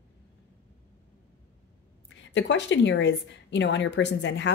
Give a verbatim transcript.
The question here is, you know, on your person's end, how